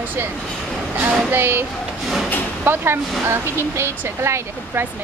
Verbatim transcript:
Uh, the bottom uh, heating plate glide head press